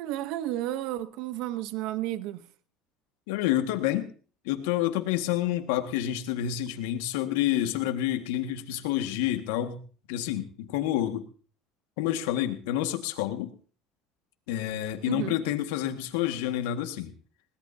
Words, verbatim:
Hello, hello, como vamos, meu amigo? Meu amigo, eu tô bem. Eu tô, eu tô pensando num papo que a gente teve recentemente sobre, sobre abrir clínica de psicologia e tal. E assim, como, como eu te falei, eu não sou psicólogo, é, e não Uhum, pretendo fazer psicologia nem nada assim.